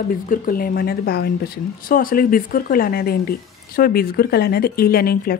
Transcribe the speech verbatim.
బిజ్గురుకుల name అనేది బాగా వినిపిస్తుంది. సో అసలు ఈ బిజ్గురుకుల అనేది ఏంటి? సో ఈ బిజ్గురుకుల అనేది ఈ లెర్నింగ్ ప్లాట్ఫామ్